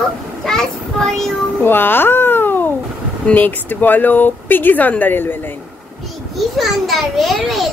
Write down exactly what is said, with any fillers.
Just for you. Wow. Next bolo, piggies on the railway line. Piggies on the railway